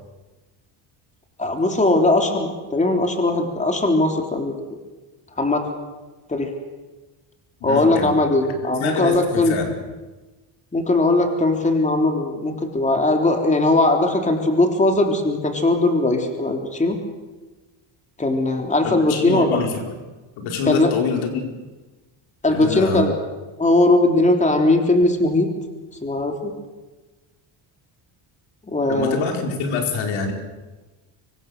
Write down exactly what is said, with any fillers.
بص هو ده اشهر تقريبا، اشهر واحد، اشهر ممثل في امريكا عامة تاريخ. واقول لك ممكن. عمل ايه، آه، سمعت ممكن اقول لك الاسم ده فيلم، فعلا. ممكن اقول لك كام فيلم عمل، ممكن تبقى آه، يعني هو دخل كان في جود فازر بس ما كانش هو الدور الرئيسي، كان الباتشينو. كان عارف الباتشينو الباتشينو ولا عارفه. لا؟ الباتشينو ده كان الطويل ده. كان الباتشينو كان آه، هو روبرت دينيرو كانوا عاملين فيلم اسمه هيت، اسمه عارفه. طب ما تبعت لي فيلم اسهل يعني.